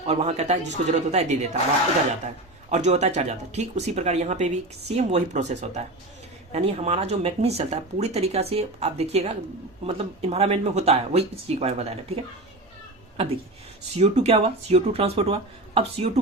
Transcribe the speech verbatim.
और वहाँ कहता है जिसको जरूरत होता है दे देता है, वहाँ उधर जाता है और जो होता है चढ़ जाता है। ठीक उसी प्रकार यहाँ पे भी सेम वही प्रोसेस होता है, यानी हमारा जो मैकेनिज्म चलता है पूरी तरीका से आप देखिएगा, मतलब इन्वायरमेंट में होता है वही चीज़ के बारे में बताया। ठीक है, अब देखिए सी ओ टू क्या हुआ, सी ओ टू ट्रांसपोर्ट हुआ। अब सी ओ टू